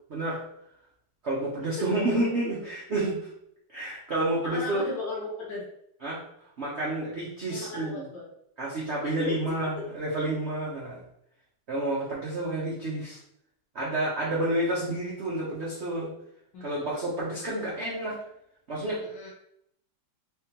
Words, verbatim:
Benar. Kalau mau pedes tuh kalau mau pedes tuh kalau mau pedes. Hah? Makan ricis tuh. Kasih cabenya lima, level lima. Nah. Kalau mau pedes tuh makan ricis. Ada ada benernya sendiri tuh untuk pedes tuh. Hmm. Kalau bakso pedes kan gak enak. Maksudnya